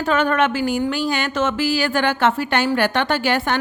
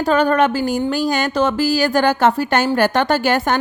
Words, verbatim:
थोड़ा थोड़ा अभी नींद में ही हैं। तो अभी ये ज़रा काफ़ी टाइम रहता था गैस